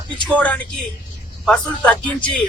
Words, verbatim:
ఇప్పించుకోవడానికి బస్సులు తగ్గించి